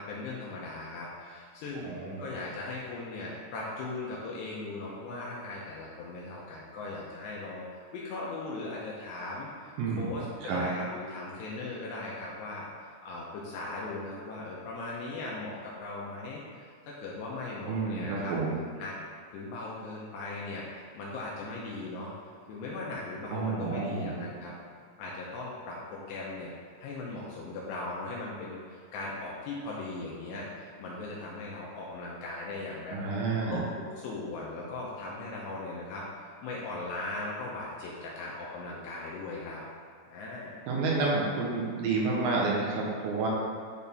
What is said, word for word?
เป็นเรื่องธรรมดาครับซึ่งผมก็อยากจะให้คุณเนี่ยปรับจูนกับตัวเองดูเนาะเพราะว่าร่างกายแต่ละคนไม่เท่ากันก็อยากจะให้ลองวิเคราะห์ดูหรืออาจจะถามอืมโค้ชก็ใช่ได้ครับหรือถามเทรนเนอร์ก็ได้ครับว่าอ่าปรึกษาดูนะครับว่าเออประมาณนี้อะเหมาะกับเราไหมถ้าเกิดว่าไม่เหอืมาะมเนี่ยนะครับครับผมหนักหรือเบาเกินไปเนี่ยมันก็อาจจะไม่ดีเนาะหรือไม่ว่าหนักหรือเบาอ๋มันก็ไม่ดีออย่างนั้นครับอาจจะต้องปรับโปรแกรมเนี่ยให้มันเหมาะสมกับเราให้มันเป็นการออกที่พอดีอย่างเงี้ยมันก็จะทำให้เราออกกำลังกายได้อย่างแบบครบอาทุกส่วนแล้วก็ทำให้เราเนี่ยนะครับไม่อ่อนล้าแล้วก็บาดเจ็บจากการออกกำลังกายด้วยครับอาคำแนะนำของคุณดีมากๆเลยนะครับเพราะว่า